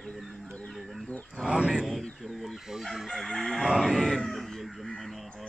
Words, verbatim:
والمنبر الغندق آمين. ذلك هو الفوز العظيم الذي يلزمنا